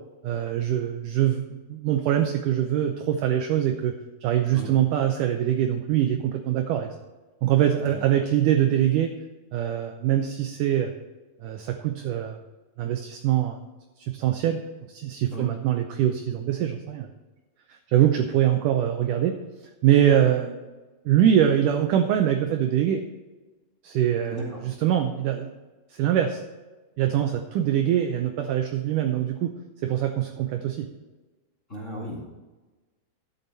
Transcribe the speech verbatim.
Heu, je je v mon problème, c'est que je veux trop faire les choses et que j'arrive Mmh mh. justement pas assez à les déléguer. Donc lui, il est complètement d'accord avec ça. Donc en fait, a avec l'idée de déléguer, heu, même si c'est, heu, ça coûte, heu, un investissement substantiel, si s'il faut Ouais. maintenant les prix aussi ils ont baissé, j'en sais rien. J'avoue que je pourrais encore, heu, regarder. Mais, Ouais. heu, lui, heu, il a aucun problème avec le fait de déléguer. C'est, heu, D'accord. justement, il a c'est l'inverse. Il a tendance à tout déléguer et à ne pas faire les choses lui-même. Donc du coup, c'est pour ça qu'on se complète aussi. Ah oui.